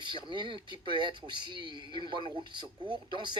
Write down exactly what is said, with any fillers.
Firmine, qui peut être aussi une bonne route de secours. Donc c'est